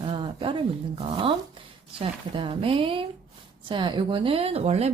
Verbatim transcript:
어, 뼈를 묻는 거. 자, 그 다음에 자, 요거는 원래